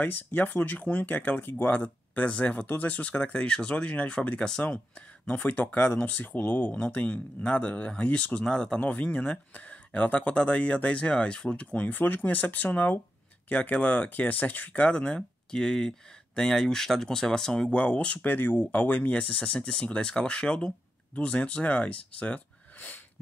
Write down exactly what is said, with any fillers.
E a flor de cunho, que é aquela que guarda, preserva todas as suas características originais de fabricação, não foi tocada, não circulou, não tem nada, riscos, nada, tá novinha, né? Ela tá cotada aí a dez reais, flor de cunho. E flor de cunho excepcional, que é aquela que é certificada, né? Que tem aí o estado de conservação igual ou superior ao M S sessenta e cinco da escala Sheldon, duzentos reais, certo?